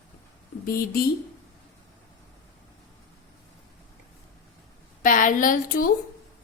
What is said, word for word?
B D parallel to